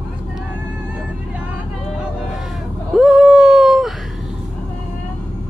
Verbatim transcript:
Woo!